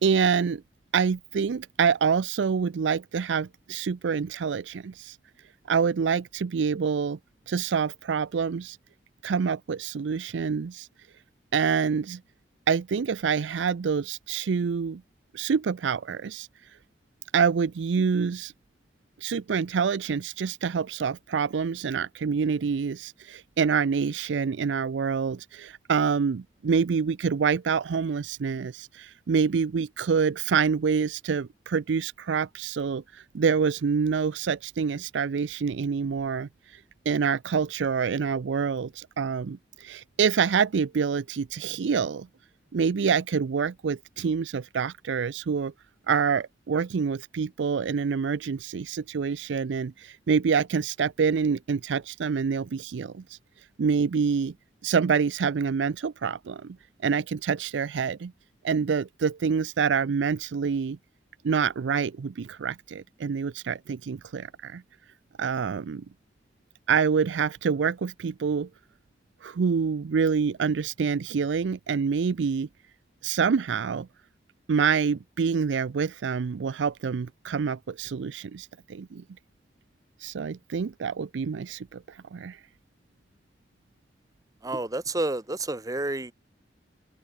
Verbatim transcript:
And I think I also would like to have super intelligence. I would like to be able to solve problems, come up with solutions. And I think if I had those two superpowers, I would use super intelligence just to help solve problems in our communities, in our nation, in our world. Um, maybe we could wipe out homelessness. Maybe we could find ways to produce crops so there was no such thing as starvation anymore in our culture or in our world. Um, if I had the ability to heal, maybe I could work with teams of doctors who are, are working with people in an emergency situation, and maybe I can step in and, and touch them and they'll be healed. Maybe somebody's having a mental problem and I can touch their head, and the, the things that are mentally not right would be corrected and they would start thinking clearer. Um, I would have to work with people who really understand healing, and maybe somehow my being there with them will help them come up with solutions that they need. So I think that would be my superpower. Oh, that's a that's a very